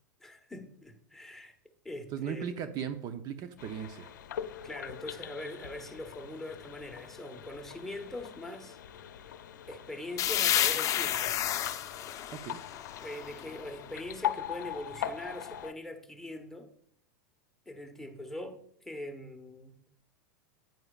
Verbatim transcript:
Entonces no Este, implica tiempo, implica experiencia. claro, entonces a ver, a ver si lo formulo de esta manera. Son conocimientos más experiencias a través del tiempo. Ok, Eh, de que experiencias que pueden evolucionar o se pueden ir adquiriendo en el tiempo. Yo, em,